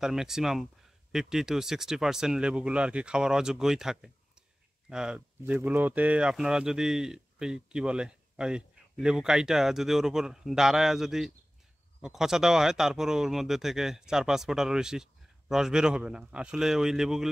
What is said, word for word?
তার maximum fifty two sixty percent লেবুগুলো আর কি খাওয়ার অযোগ্যই থাকে, যেগুলোতে আপনারা যদি ওই কী বলে ওই লেবু কাইটা যদি ওর উপর দাঁড়ায় যদি খচা দেওয়া হয় তারপরও ওর মধ্যে থেকে চার পাঁচ ফোঁটার বেশি রস বেরো হবে না। আসলে ওই লেবুগুলো